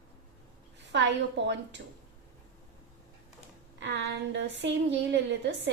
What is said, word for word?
five upon two. And uh, same ये ले लेते